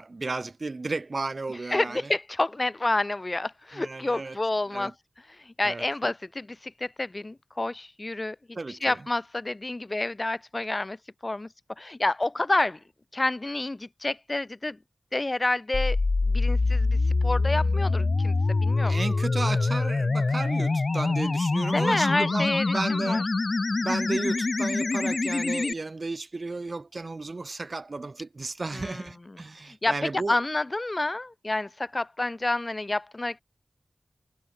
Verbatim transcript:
Birazcık değil, direkt bahane oluyor yani. Çok net bahane bu ya. Yani, Yok, bu evet, evet, olmaz. Yani, evet. en basiti bisiklete bin, koş, yürü, hiçbir Tabii şey ki. yapmazsa dediğin gibi evde açma germe, spor mu spor. Ya, o kadar kendini incitecek derecede de herhâlde bilinçsiz bir spor da yapmıyordur kimse, bilmiyorum. En kötü açar bakar YouTube'dan diye düşünüyorum Değil mi? ama şimdi Her şeye ben ben erişim de var. ben de YouTube'dan yaparak, yani, yanımda hiçbiri yo yokken omzumu sakatladım fitness'ta. Hımm. Ya, Yani, peki bu anladın mı? Yani, sakatlanacağını, hani, yaptığın hare